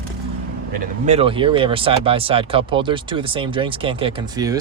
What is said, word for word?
Right in the middle here, we have our side-by-side cup holders. Two of the same drinks, can't get confused.